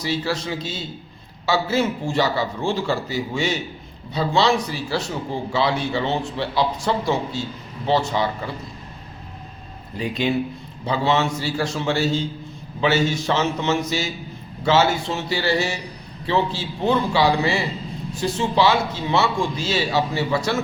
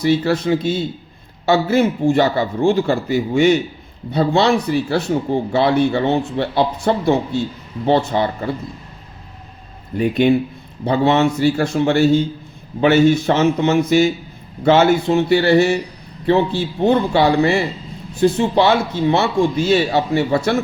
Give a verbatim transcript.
श्री कृष्ण की अग्रिम पूजा का विरोध करते हुए भगवान श्री कृष्ण को गाली गलौच व अपशब्दों की बौछार कर दी। लेकिन भगवान श्री कृष्ण बड़े ही बड़े ही शांत मन से गाली सुनते रहे, क्योंकि पूर्व काल में शिशुपाल की मां को दिए अपने वचन